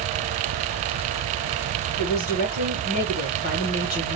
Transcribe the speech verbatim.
It was directly negative by the major